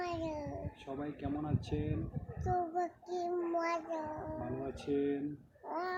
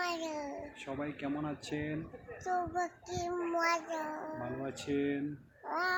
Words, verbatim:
সবাই কেমন আছেন? ভালো আছেন?